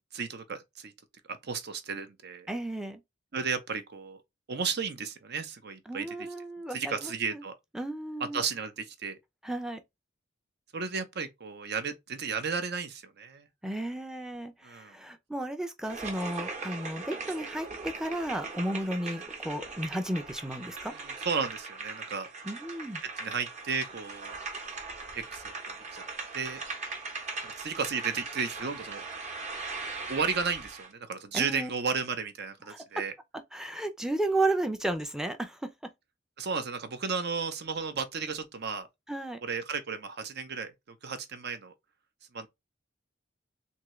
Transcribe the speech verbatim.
ツイートとかツイートっていうか、あ、ポストしてるんで、ええ。それでやっぱりこう、面白いんですよね、すごいいっあぱい出てきて、あ、分次からかります。次へとうーん。新しいのが出てきて。はい。それでやっぱりこう、やめ全然やめられないんすよね。ええ。うん。もうあれですか、その、あの、ベッドに入ってから、おもむろにこう見始めてしまうんですか？うん、そうなんですよね。なんか、うーん。ベッドに入って、こう、X をこう見ちゃって、次から次へ出て出てきて、どんどんその終わりがないんですよね。だからその充電ええ。が終わるまでみたいな形で。充電が終わるまで見ちゃうんですね。そうなんすよ。なんか僕のあの、スマホのバッテリーがちょっとまあ、はい。これ、かれこれまあはちねんぐらい、ろくはちねんまえのスマ